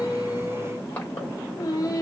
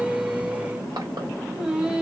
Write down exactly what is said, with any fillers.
(no speech)